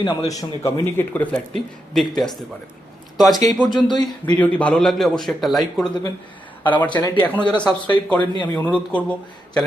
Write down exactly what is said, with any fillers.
আমাদের সঙ্গে কমিউনিকেট করে ফ্ল্যাটটি দেখতে আসতে পারেন। তো আজকে এই পর্যন্তই। ভিডিওটি ভালো লাগলে অবশ্যই একটা লাইক করে দেবেন, আর আমার চ্যানেলটি এখনও যারা সাবস্ক্রাইব করেননি আমি অনুরোধ করব চ্যানেল